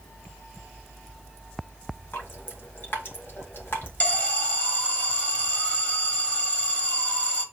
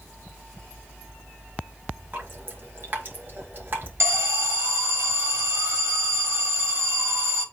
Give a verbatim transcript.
(no speech)